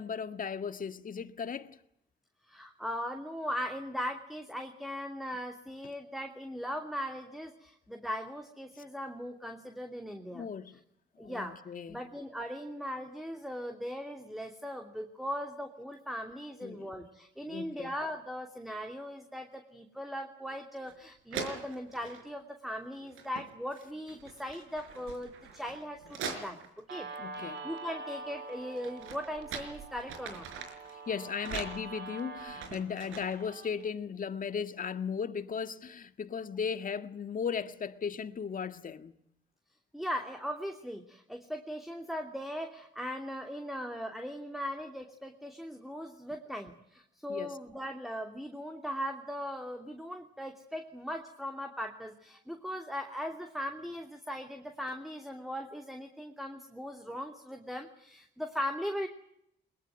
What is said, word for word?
number of divorces. Is it correct? Uh, no, I, in that case, I can uh, say that in love marriages, the divorce cases are more considered in India. More. Yeah, Okay. but in arranged marriages, uh, there is lesser because the whole family is Yeah. involved. In Okay. India, the scenario is that the people are quite, uh, your the mentality of the family is that what we decide, the uh, the child has to do that. Okay, Okay. you can take it. Uh, what I'm saying is correct or not? Yes, I am agree with you. And di- divorce rate in love marriage are more because because they have more expectation towards them. Yeah, eh, obviously expectations are there, and uh, in uh, arranged marriage, expectations grows with time. Yes. So that uh, we don't have the we don't expect much from our partners because uh, as the family is decided, the family is involved. If anything comes goes wrongs with them, the family will